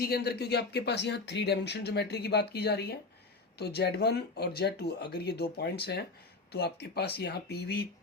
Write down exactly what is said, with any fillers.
के अंदर क्योंकि आपके पास यहाँ थ्री डायमेंशन ज्योमेट्री की बात की जा रही है, तो जेड वन और जेड टू अगर ये दो पॉइंट्स हैं तो आपके पास यहाँ पी वी